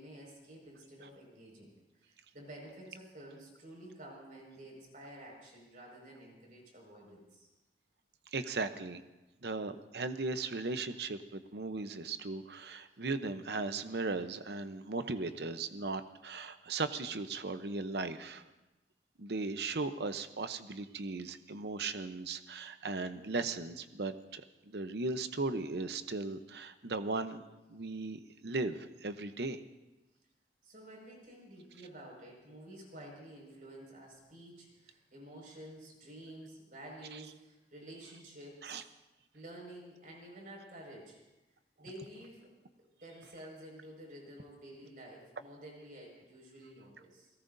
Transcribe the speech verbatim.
may escape instead of engaging. The benefits of films truly come when they inspire action rather than encourage avoidance. Exactly. The healthiest relationship with movies is to view them as mirrors and motivators, not substitutes for real life. They show us possibilities, emotions, and lessons, but the real story is still the one we live every day. So, when we think deeply about it, movies quietly influence our speech, emotions, dreams, values, relationships, learning, and even our courage. They weave themselves into the rhythm of daily life more than we uh, usually notice.